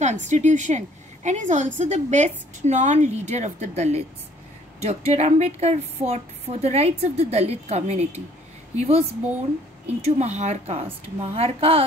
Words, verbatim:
constitution and is also the best non-leader of the Dalits. Doctor Ambedkar fought for the rights of the Dalit community. He was born into Mahar caste. Mahar caste